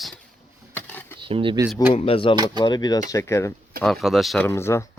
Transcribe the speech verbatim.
Şimdi biz bu mezarlıkları biraz çekelim arkadaşlarımıza.